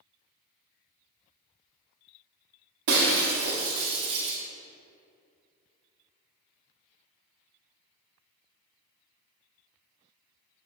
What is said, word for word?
(no speech)